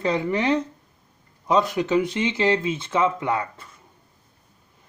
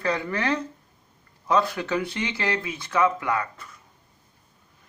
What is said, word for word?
Fermi और frequency के बीच का प्लॉट।